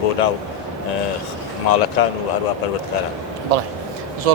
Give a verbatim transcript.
بۆ ناو ماڵەکان و هەروە پەروەردگاران. بەڵێ